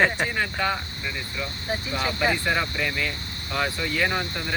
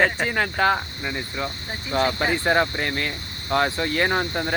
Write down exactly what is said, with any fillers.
ಸಚಿನ್ ಅಂತ ನನ್ನ ಹೆಸರು, ಪರಿಸರ ಪ್ರೇಮಿ. ಸೊ ಏನು ಅಂತಂದರೆ